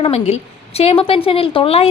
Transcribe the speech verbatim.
ണമെങ്കിൽ ക്ഷേമ പെൻഷനിൽ തൊള്ളായിരത്തി